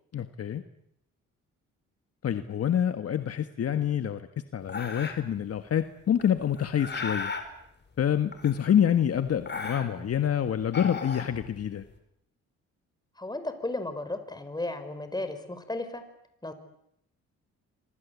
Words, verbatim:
أوكي. طيب هو أنا أوقات باحس يعني لو ركزت على نوع واحد من اللوحات ممكن أبقى متحيز شوية، فتنصحيني يعني أبدأ بأنواع معينة والّا أجرب أي حاجة جديدة؟ هو أنت كل ما جربت أنواع ومدارس مختلفة